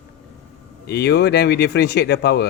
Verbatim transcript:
A U, then we differentiate the power.